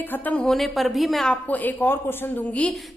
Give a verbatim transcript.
खत्म होने पर भी मैं आपको एक और क्वेश्चन दूंगी